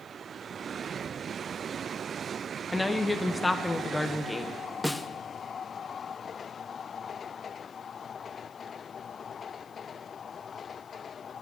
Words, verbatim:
And now you hear them stopping at the garden gate.